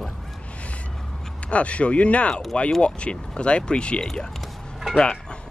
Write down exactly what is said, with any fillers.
I'll show you now while you're watching, because I appreciate you. Right,